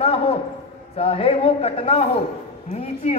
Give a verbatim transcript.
हो चाहे वो कटना हो नीची